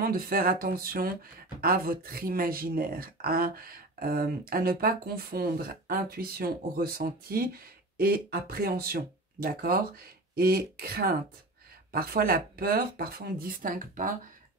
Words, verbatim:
de faire attention à votre imaginaire, à, euh, à ne pas confondre intuition, ressenti et appréhension, d'accord? Et crainte. Parfois la peur, parfois on ne distingue pas